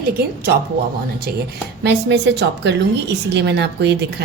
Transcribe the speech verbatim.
लेकिन चॉप हुआ हुआ होना चाहिए। मैं इसमें से चॉप कर लूँगी, इसीलिए मैंने आपको ये दिखाया।